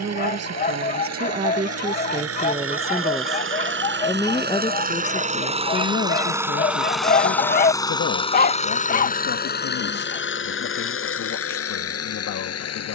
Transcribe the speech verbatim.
water supply was too obvious to escape the early symbolists, and many other proofs of faith were known before People's Freedom. Today, there are some historical clues that located the watch spring in the bow of the